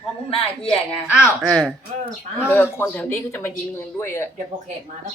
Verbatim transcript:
เพราะมึงหน้าเหี้ยไงอ้าวเออเออคนแถวนี้ก็จะมายิงมึงด้วยอ่ะเดี๋ยวพอแขกมานะ